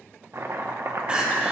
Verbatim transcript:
(no speech)